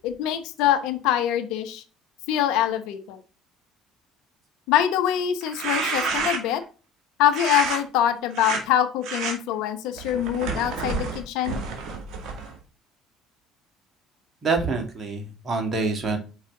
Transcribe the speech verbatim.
It makes the entire dish feel elevated. By the way, since we're shifting a bit, have you ever thought about how cooking influences your mood outside the kitchen? Definitely, on days when